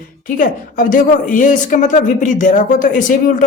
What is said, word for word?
ठीक है। अब देखो ये इसका मतलब विपरीत दे रहा को तो इसे भी उल्टा